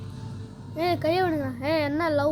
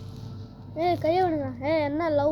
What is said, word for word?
ஏய் கையை விடுங்க. ஏய் என்ன லவ்